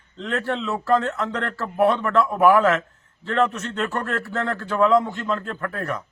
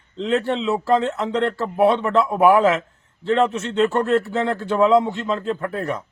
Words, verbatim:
लेकिन लोगों के अंदर एक बहुत बड़ा उबाल है जिहड़ा तुसीं देखोगे एक दिन एक ज्वालामुखी बन के फटेगा।